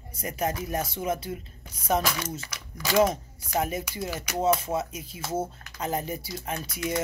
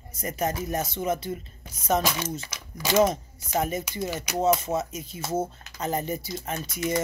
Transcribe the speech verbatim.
c'est-à-dire la souratul cent douze, dont sa lecture est trois fois équivaut à la lecture entière